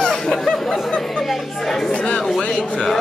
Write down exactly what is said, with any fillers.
Isn't that a waiter?